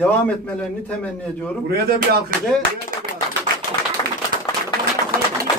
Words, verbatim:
devam etmelerini temenni ediyorum. Buraya da bir alkış. Ve